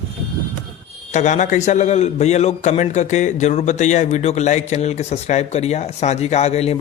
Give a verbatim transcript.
तो गाना कैसा लगल भैया लोग कमेंट करके जरूर बताइए। वीडियो को लाइक, चैनल के सब्सक्राइब करिए। साझी का आ गए